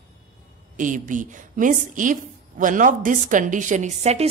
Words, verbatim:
A B. Means if one of this condition is satisfied,